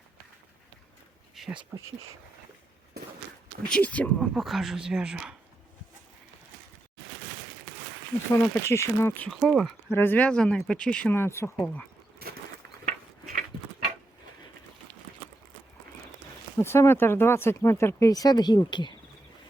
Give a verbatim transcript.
Зараз почищу. Почистимо, покажу, зв'яжу. Ось вона почищена від сухого, розв'язана і почищена від сухого. Оце метр двадцять, метр п'ятдесят гілки.